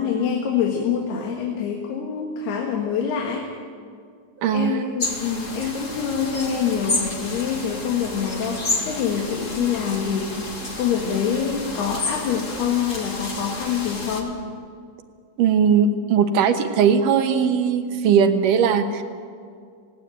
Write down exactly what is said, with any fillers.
Này nghe công việc chị mô tả ấy, em thấy cũng khá là mới lạ ấy. À, Em em cũng chưa chưa nghe nhiều về cái cái công việc này đâu. Thế thì chị đi làm thì công việc đấy có áp lực không hay là có khó khăn gì không? ừm, một cái chị thấy hơi phiền đấy là